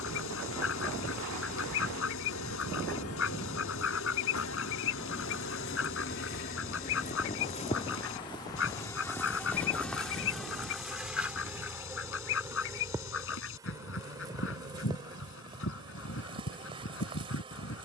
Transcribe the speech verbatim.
(no speech)